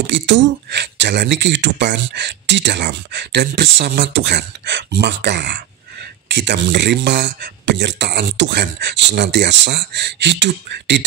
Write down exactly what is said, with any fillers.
itu jalani kehidupan di dalam dan bersama Tuhan, maka kita menerima penyertaan Tuhan senantiasa hidup di